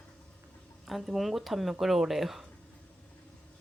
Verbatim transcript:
나한테 몽고탕면 끓여오래요.